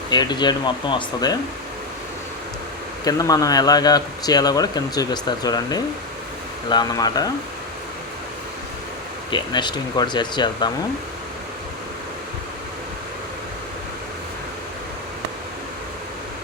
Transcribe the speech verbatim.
A to Z మొత్తం వస్తుంది. కింద మనం ఎలాగా కుక్ చేయాలో కూడా కింద చూపిస్తారు చూడండి, ఇలా అన్నమాట. ఓకే, నెక్స్ట్ ఇంకోటి సెర్చ్ చేద్దాము.